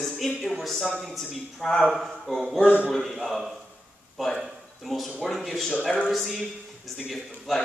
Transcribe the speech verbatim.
as if it were something to be proud or worthy of. But the most rewarding gift she'll ever receive is the gift of life.